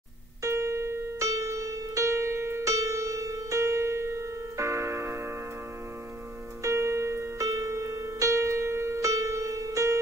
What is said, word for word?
(no speech)